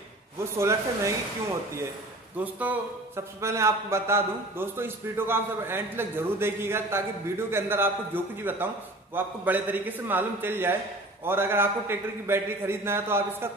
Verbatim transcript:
वो सोलर से महंगी क्यों होती है। दोस्तों सबसे पहले आपको बता दूं, दोस्तों इस वीडियो को आप सब एंड तक जरूर देखिएगा, ताकि वीडियो के अंदर आपको जो कुछ भी बताऊं वो आपको बड़े तरीके से मालूम चल जाए। और अगर आपको ट्रैक्टर की बैटरी खरीदना है तो आप इसका